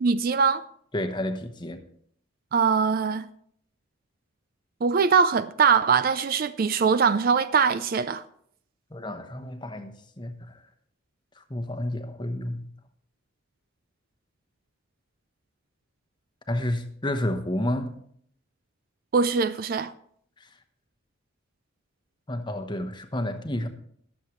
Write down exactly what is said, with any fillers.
体积吗？对，它的体积。呃，不会到很大吧，但是是比手掌稍微大一些的。手掌稍微大一些，厨房也会用。它是热水壶吗？不是，不是，放哦，对了，是放在地上。